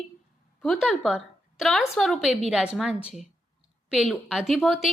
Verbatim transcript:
ભૂતલ પર ત્રણ સ્વરૂપે બિરાજમાન છે. પેલું આધિભૌતિક,